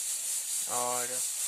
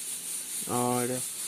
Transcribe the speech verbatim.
और